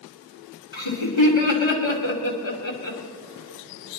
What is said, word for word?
(no speech)